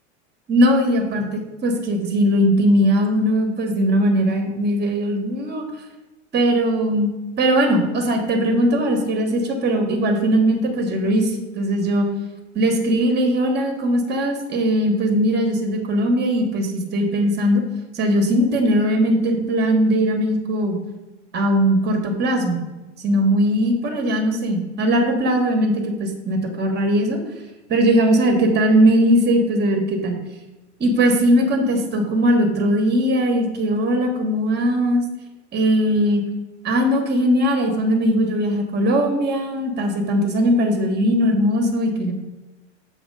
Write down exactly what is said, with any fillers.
No, y aparte, pues que si lo intimida a uno, pues de una manera, dice, no, pero, pero bueno, o sea, te pregunto para los que lo has hecho, pero igual finalmente pues yo lo hice. Entonces yo le escribí, le dije, hola, ¿cómo estás? Eh, pues mira, yo soy de Colombia y pues sí estoy pensando, o sea, yo sin tener obviamente el plan de ir a México a un corto plazo, sino muy por allá, no sé, a largo plazo, obviamente que pues me toca ahorrar y eso, pero yo dije, vamos a ver qué tal me dice y pues a ver qué tal. Y pues sí me contestó como al otro día y que hola, ¿cómo vas? Eh, ah, no, qué genial. Ahí fue donde me dijo yo viajé a Colombia hace tantos años, me pareció divino, hermoso y que